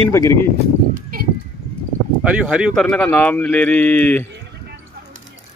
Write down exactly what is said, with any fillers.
तीन पे गिर गई। अरे हरी उतरने का नाम नहीं ले रही।